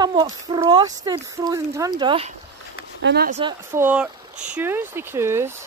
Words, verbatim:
Somewhat frosted frozen tundra, and that's it for Tuesday cruise.